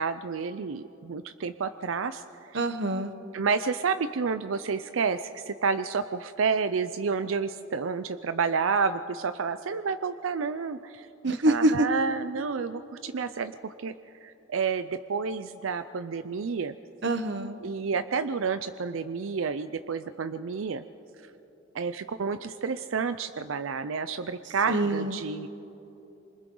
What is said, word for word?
ele muito tempo atrás, Aham. mas você sabe que quando você esquece que você está ali só por férias e onde eu est onde eu trabalhava, o pessoal falava: "Você não vai voltar não". Eu falava: "Ah, não, eu vou curtir minhas férias", porque, eh, depois da pandemia, Aham. e até durante a pandemia e depois da pandemia, eh, ficou muito estressante trabalhar, né, a sobrecarga Sim. de